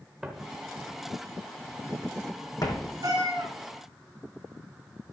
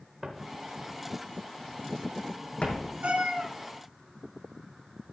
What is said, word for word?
(no speech)